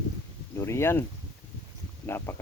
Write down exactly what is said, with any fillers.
durian. Napaka